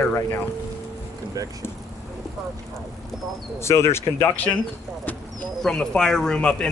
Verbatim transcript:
right now. Convection. So there's conduction from the fire room up in